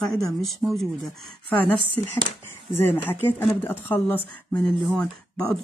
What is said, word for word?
القاعدة مش موجودة. فنفس الحكي زي ما حكيت، أنا بدي أتخلص من اللي هون